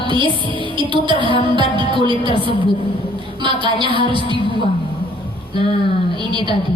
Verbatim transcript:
tipis itu terhambat di kulit tersebut, makanya harus dibuang. Nah, ini tadi.